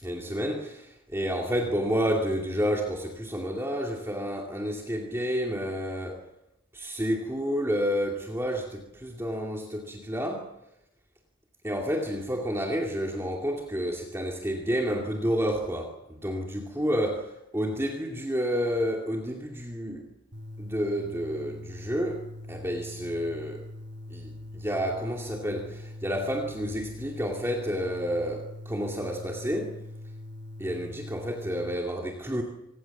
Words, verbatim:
il y a une semaine. Et en fait, bon, moi, de, déjà, je pensais plus en mode, ah, je vais faire un, un escape game, euh, c'est cool, euh, tu vois, j'étais plus dans cette optique-là. Et en fait, une fois qu'on arrive, je, je me rends compte que c'était un escape game un peu d'horreur, quoi. Donc, du coup, euh, au début du, euh, au début du, de, de, du jeu, eh ben, il se, il y a, comment ça s'appelle? Il y a la femme qui nous explique, en fait, euh, comment ça va se passer. Et elle nous dit qu'en fait, il va y avoir des clowns.